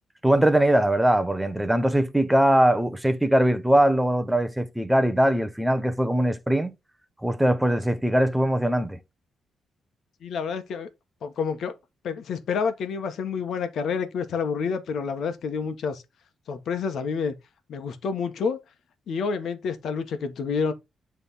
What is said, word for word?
Estuvo entretenida, la verdad, porque entre tanto safety car, uh, safety car virtual, luego otra vez safety car y tal, y el final que fue como un sprint, justo después del safety car estuvo emocionante. Sí, la verdad es que o como que pe- se esperaba que no iba a ser muy buena carrera, que iba a estar aburrida, pero la verdad es que dio muchas sorpresas. A mí me, me gustó mucho y obviamente esta lucha que tuvieron